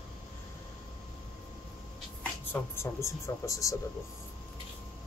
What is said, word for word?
C'est impossible de faire passer ça d'abord.